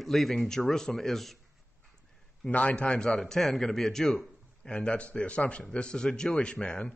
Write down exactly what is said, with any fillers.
leaving Jerusalem is nine times out of ten going to be a Jew. And that's the assumption. This is a Jewish man